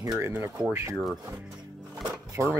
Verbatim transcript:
here, and then of course your thermos